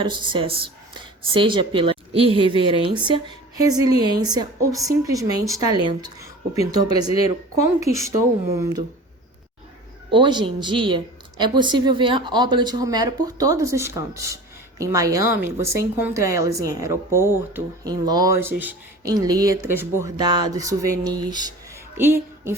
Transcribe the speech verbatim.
o sucesso, seja pela irreverência, resiliência ou simplesmente talento. O pintor brasileiro conquistou o mundo. Hoje em dia, é possível ver a obra de Romero por todos os cantos. Em Miami, você encontra elas em aeroporto, em lojas, em letras, bordados, souvenirs e em